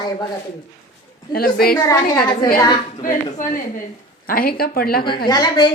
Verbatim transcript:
आहे बघा तुम्ही. त्याला बेल्ट आहे का पडला का? याला बेल्ट